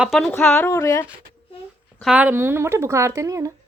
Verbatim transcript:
ਆਪਾਂ ਨੂੰ ਖਾਰ ਹੋ ਰਿਹਾ। ਖਾਰ ਮੂੰਹ ਨੂੰ ਮੋਟੇ ਬੁਖਾਰ ਤੇ ਨਹੀਂ ਹੈ ਨਾ?